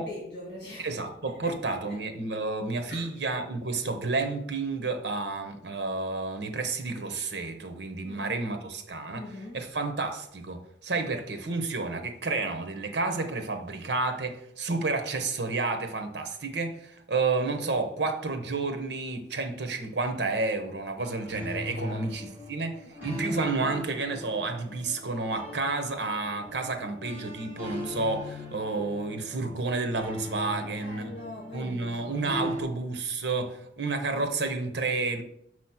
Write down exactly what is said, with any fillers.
Peggio Esatto, ho portato mie- praticamente. m- mia figlia in questo glamping a- eh, nei pressi di Grosseto, quindi in Mm. Maremma Toscana. È Mhm. fantastico. Sai perché? Funziona che creano delle case prefabbricate, super accessoriate, fantastiche. Eh, non so, quattro giorni, centocinquanta euro, una cosa del genere, economicissime. In più fanno anche, che ne so, adibiscono a casa, a casa campeggio, tipo, non so oh, il furgone della Volkswagen, Bello, un, quello un sì. autobus, una carrozza di un treno.